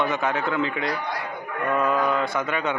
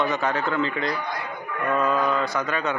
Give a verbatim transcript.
माझा कार्यक्रम इकडे साजरा करणार